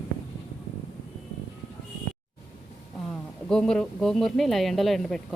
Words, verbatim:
గోంగూర గోంగూరని ఇలా ఎండలో ఎండబెట్టుకోవాలి.